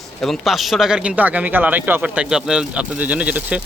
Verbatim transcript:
এবং পাঁচশো টাকার কিন্তু আগামীকাল আরেকটা অফার থাকবে আপনাদের আপনাদের জন্য, যেটা হচ্ছে